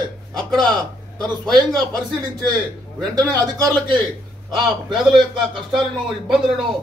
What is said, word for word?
అక్కడ తను స్వయంగా పరిశీలించి వెంటనే అధికారులకి ఆ పేదల యొక్క కష్టాలను ఇబ్బందులను